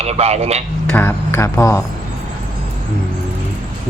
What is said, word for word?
สบายแล้วนะครับครับพ่ออืม